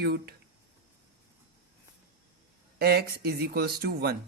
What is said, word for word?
X is equals to one.